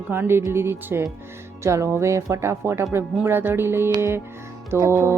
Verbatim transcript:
ખાંડી લીધી છે. ચાલો હવે ફટાફટ આપણે ભૂંગળા તળી લઈએ. તો